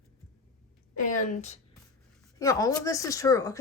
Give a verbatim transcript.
And, yeah, all of this is true. Okay.